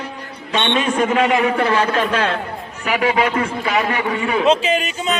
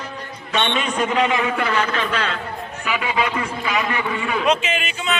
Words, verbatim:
ਦਾਨੀ ਸਿਦਨਾ ਦਾ ਵੀ ਧੰਨਵਾਦ ਕਰਦਾ ਸਾਡੇ ਬਹੁਤ ਹੀ ਸਤਿਕਾਰਯੋਗ ਵੀਰ ਓਕੇ ਰਿਕਮਾ